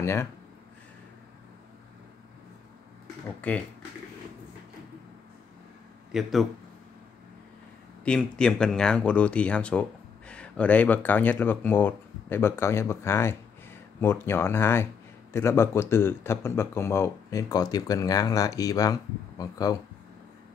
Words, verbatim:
ya. Ok, tiếp tục tìm điểm cận ngang của đồ thị hàm số. Ở đây bậc cao nhất là bậc một, đây bậc cao nhất bậc hai, một nhọn hai, tức là bậc của tử thấp hơn bậc của mẫu nên có điểm cận ngang là y bằng bằng không.